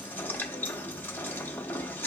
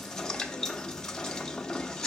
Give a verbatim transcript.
(no speech)